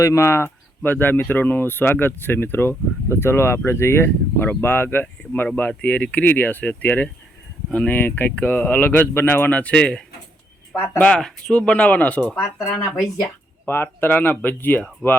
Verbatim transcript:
માં બધા મિત્રોનું સ્વાગત છે મિત્રો। તો ચલો આપણે જઈએ મારો બાગ મારો બા તૈયારી કરી રહ્યા છે અત્યારે અને કંઈક અલગ જ બનાવવાના છે। બા શું બનાવવાના છો? પાતરાના ભજીયા। પાતરાના ભજીયા, વાહ